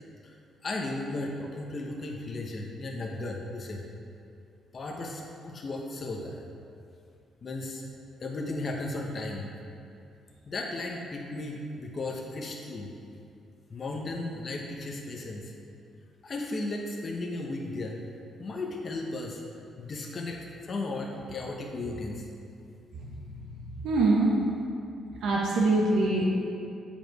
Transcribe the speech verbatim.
I remember talking to a local villager near Naggar who said, Part कुछ वक्त से होता है means everything happens on time. That line hit me because it's true. Mountain life teaches patience. I feel like spending a week there might help us disconnect from our chaotic weekends. Hmm, absolutely.